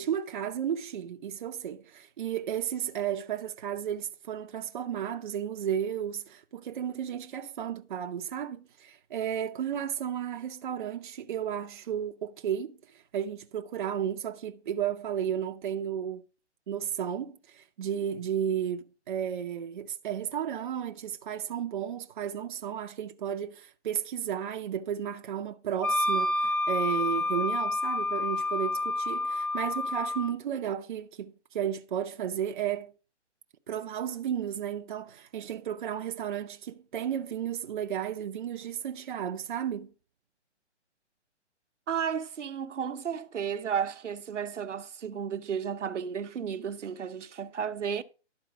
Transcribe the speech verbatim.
Tinha uma casa no Chile, isso eu sei. E esses, é, tipo, essas casas, eles foram transformados em museus, porque tem muita gente que é fã do Pablo, sabe? É, com relação a restaurante, eu acho ok a gente procurar um, só que, igual eu falei, eu não tenho noção de, de é, res- é, restaurantes, quais são bons, quais não são. Acho que a gente pode pesquisar e depois marcar uma próxima é, reunião, sabe? Para a gente poder discutir. Mas o que eu acho muito legal que, que, que a gente pode fazer é provar os vinhos, né? Então, a gente tem que procurar um restaurante que tenha vinhos legais e vinhos de Santiago, sabe? Ai, sim, com certeza. Eu acho que esse vai ser o nosso segundo dia, já tá bem definido assim o que a gente quer fazer.